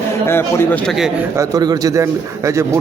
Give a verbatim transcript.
পরিবেশটাকে তৈরি করেছে। দেন এই যে